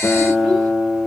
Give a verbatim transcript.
(no speech)